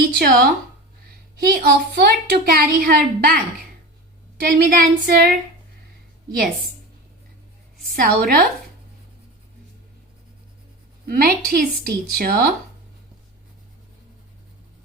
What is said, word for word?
teacher, he offered to carry her bag. Tell me the answer. Yes. Saurav met his teacher